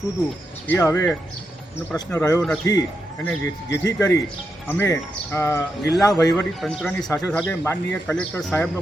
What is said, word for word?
હતું એ હવેનો પ્રશ્ન રહ્યો નથી અને જેથી કરી અમે જિલ્લા વહીવટી તંત્રની સાથે સાથે માનનીય કલેક્ટર સાહેબનો